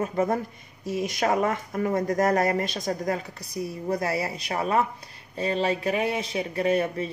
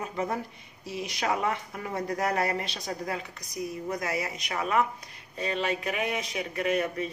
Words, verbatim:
روح بدن إن شاء الله أنه من دذالة يا ماشى صدق ذلك كسي وذايا إن شاء الله لايك قرايا شير قرايا